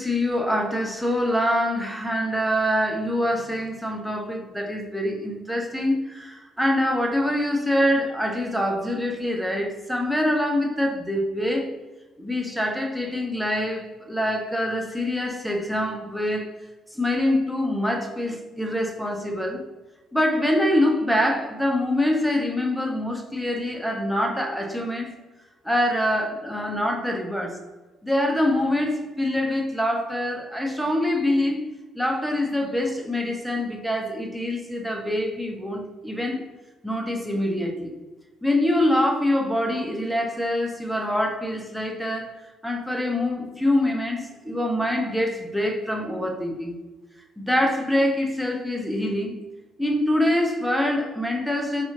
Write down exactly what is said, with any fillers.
See you after so long, and uh, you are saying some topic that is very interesting, and uh, whatever you said, it is absolutely right. Somewhere along with the, the way we started treating life like uh, the serious exam where smiling too much is irresponsible. But when I look back, the moments I remember most clearly are not the achievements, are uh, uh, not the rewards. They are the moments filled with laughter. I strongly believe laughter is the best medicine because it heals the way we won't even notice immediately. When you laugh, your body relaxes, your heart feels lighter, and for a mo- few moments, your mind gets break from overthinking. That break itself is healing. In today's world, mental strength